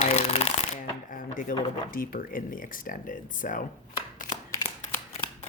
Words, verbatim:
and um, dig a little bit deeper in the extended. So